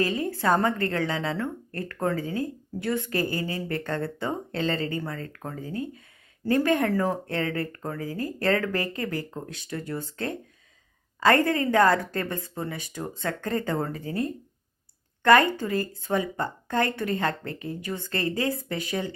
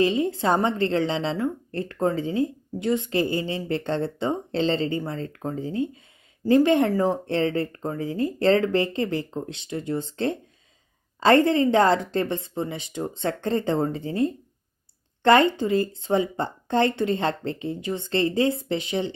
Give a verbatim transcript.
ಇಲ್ಲಿ ಸಾಮಗ್ರಿಗಳನ್ನ ನಾನು ಇಟ್ಕೊಂಡಿದ್ದೀನಿ. ಜ್ಯೂಸ್ಗೆ ಏನೇನು ಬೇಕಾಗುತ್ತೋ ಎಲ್ಲ ರೆಡಿ ಮಾಡಿ ಇಟ್ಕೊಂಡಿದ್ದೀನಿ. ನಿಂಬೆಹಣ್ಣು ಎರಡು ಇಟ್ಕೊಂಡಿದ್ದೀನಿ, ಎರಡು ಬೇಕೇ ಬೇಕು ಇಷ್ಟು ಜ್ಯೂಸ್ಗೆ. ಐದರಿಂದ ಆರು ಟೇಬಲ್ ಸ್ಪೂನಷ್ಟು ಸಕ್ಕರೆ ತಗೊಂಡಿದ್ದೀನಿ. ಕಾಯಿ ತುರಿ ಸ್ವಲ್ಪ ಕಾಯಿ ತುರಿ ಹಾಕಬೇಕು ಈ ಜ್ಯೂಸ್ಗೆ, ಇದೇ ಸ್ಪೆಷಲ್